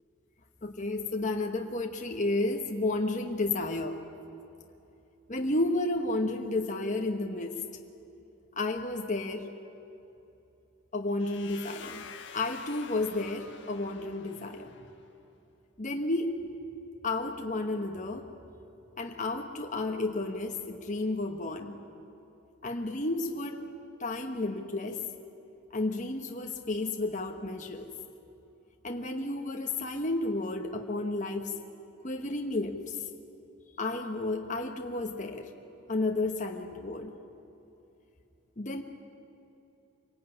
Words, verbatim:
Okay, so the another poetry is Wandering Desire. When you were a wandering desire in the mist, I was there, a wandering desire. I too was there, a wandering desire. Then we out one another, and out to our eagerness, dreams were born. And dreams were time limitless, and dreams were space without measures. And when you were a silent word upon life's quivering lips, I, wa- I too was there, another silent word. Then